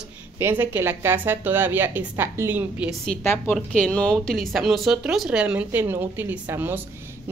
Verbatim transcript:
Fíjense que la casa todavía está limpiecita porque no utilizamos, nosotros realmente no utilizamos